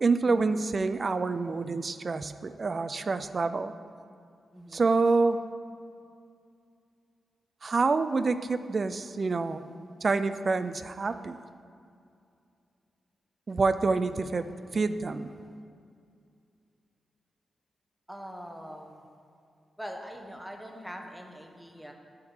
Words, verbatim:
influencing our mood and stress uh, stress level. So how would I keep this, you know, tiny friends happy? What do I need to feed, feed them? Um, well, I know I don't have any idea